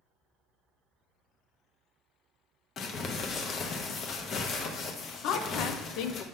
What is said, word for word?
Oh, okay. Thank you.